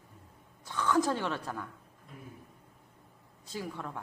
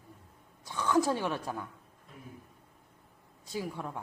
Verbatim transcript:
천천히 걸었잖아. 지금 걸어봐.